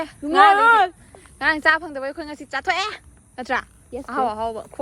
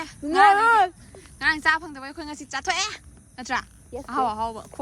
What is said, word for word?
ง่ายง่ายจ้าเพิ่งแต่ไปคนกันสิจ้าตัวเอ๊ะนะจ๊ะเอาเอา